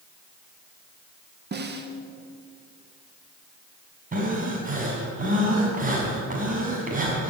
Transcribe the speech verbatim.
(no speech)